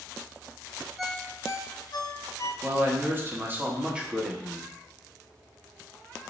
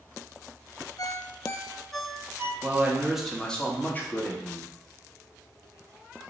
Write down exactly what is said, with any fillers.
While I nursed him, I saw much good in him.